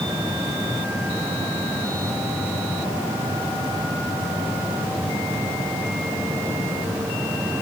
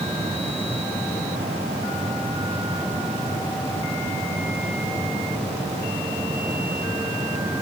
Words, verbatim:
(no speech)